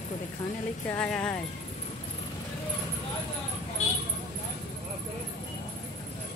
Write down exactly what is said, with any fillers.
को दिखाने लेके आया है।